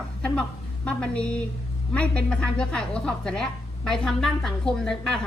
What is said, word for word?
ท่านบอกป้าปณีไม่เป็นประธานเครือข่ายโอท็อปเสร็จแล้วไปทำด้านสังคมในป้า